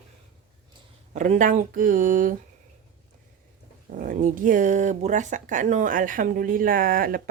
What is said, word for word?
rendang ke. Ha, ni dia burasak Kak Noh. Alhamdulillah. Lepas